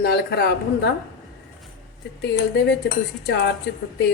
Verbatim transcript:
ਨਾਲ ਖਰਾਬ ਹੁੰਦਾ। ਤੇ ਤੇਲ ਦੇ ਵਿੱਚ ਤੁਸੀਂ ਚਾਰ ਚ ਤੇਲ